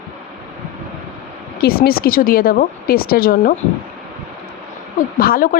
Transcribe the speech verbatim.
কিশমিশ কিছু দিয়ে দেবো টেস্টের জন্য। ভালো করে